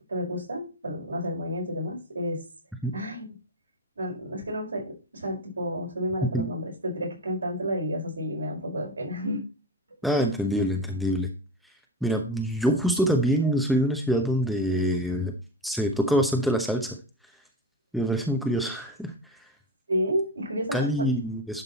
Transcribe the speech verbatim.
que me gusta, bueno, no sé, movimientos y demás, es, Ujú. ay, no, es que no sé, o sea, tipo, soy muy mala con los nombres, tendría que cantártela y eso sí me da un poco de pena. Ah, entendible, entendible. Mira, yo justo también soy de una ciudad donde se toca bastante la salsa. Me parece muy curioso. Sí, y curiosamente, Cali es